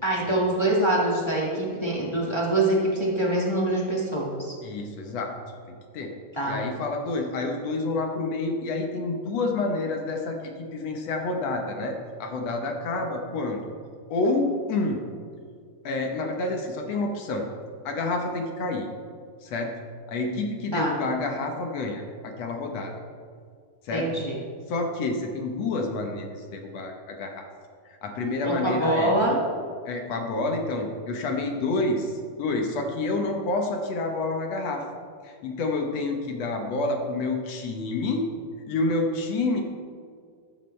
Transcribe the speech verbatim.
Ah, então os dois lados da equipe têm dos as duas equipes têm que ter o mesmo número de pessoas. Isso, exato, tem que ter. E Tá. aí fala dois, aí os dois vão lá pro meio, e aí tem duas maneiras dessa equipe vencer a rodada, né? A rodada acaba quando ou um, é, na verdade assim, só tem uma opção. A garrafa tem que cair, certo? A equipe que Tá, derrubar a garrafa ganha aquela rodada, certo? entendi. Só que você tem duas maneiras de derrubar a garrafa. A primeira Uma com a maneira é bola. é, com a bola. Então, eu chamei dois, dois, só que eu não posso atirar a bola na garrafa. Então, eu tenho que dar a bola pro meu time e o meu time